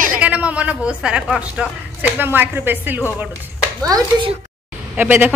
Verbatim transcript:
कहीं मो मन बहुत सारा कष्ट से मो आखिर बेसी लुह गड़ुଛି। एबे देख